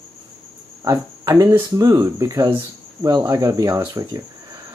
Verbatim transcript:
I've, I'm in this mood because, well, I gotta be honest with you.